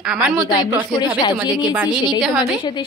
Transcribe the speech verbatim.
আমার মতো এই প্রসেস ভাবে তোমাদেরকে বানিয়ে নিতে হবে।